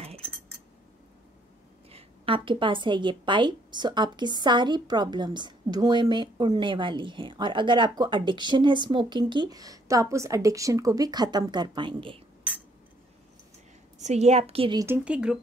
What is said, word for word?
है। आपके पास है ये पाइप, सो आपकी सारी प्रॉब्लम्स धुएं में उड़ने वाली हैं। और अगर आपको एडिक्शन है स्मोकिंग की तो आप उस एडिक्शन को भी ख़त्म कर पाएंगे। सो ये आपकी रीडिंग थी ग्रुप